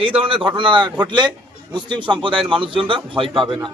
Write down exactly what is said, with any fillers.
এই ধরনের ঘটনা ঘটলে মুসলিম সম্প্রদায়ের মানুষজনরা ভয় পাবে না।